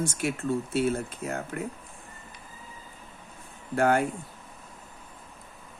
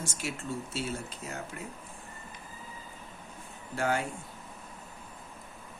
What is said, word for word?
અંશ કેટલું તે લખીએ આપણે ડાય